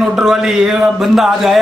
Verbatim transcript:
order वाली ये बंदा आज आया